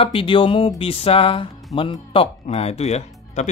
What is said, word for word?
videomu bisa mentok. Nah itu ya. Tapi